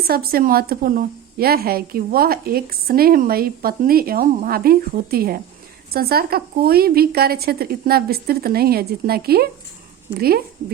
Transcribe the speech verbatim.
सबसे महत्वपूर्ण यह है कि वह एक स्नेहमयी पत्नी एवं माँ भी होती है। संसार का कोई भी कार्य क्षेत्र इतना विस्तृत नहीं है जितना कि गृह